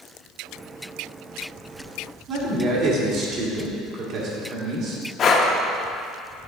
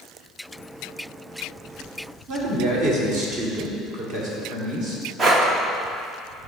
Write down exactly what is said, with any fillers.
I think there is a student quick letter Chinese.